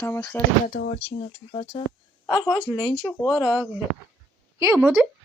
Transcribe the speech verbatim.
tamaszkali გადავარჩინოთ ვიღაცა. არ ხო ეს ლენჩი ხო არა აგერე. კი მოდი.